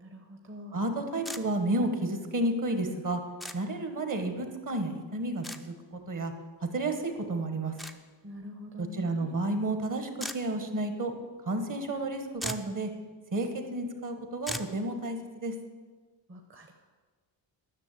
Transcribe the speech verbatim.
なるほど。ハードタイプは目を傷つけにくいですが、慣れるまで異物感や痛みが続くことや外れやすいこともあります。なるほどどちらのね。場合も正しくケアをしないと感染症のリスクがあるので、清潔に使うことがとても大切です。わかり